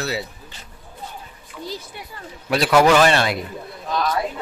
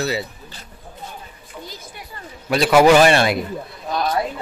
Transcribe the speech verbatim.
বলছে খবর হয় না নাকি?